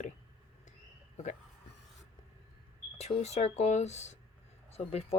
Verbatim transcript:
three. Okay. Two circles. So before